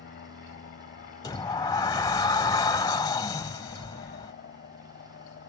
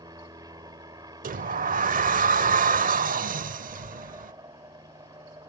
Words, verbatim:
(no speech)